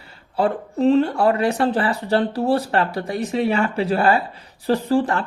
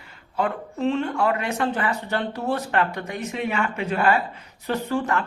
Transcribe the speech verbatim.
और ऊन और रेशम जो है जंतुओं से प्राप्त होता है, इसलिए यहाँ पे जो है सो सूत